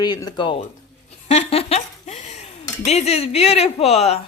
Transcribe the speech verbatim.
in the gold. This is beautiful.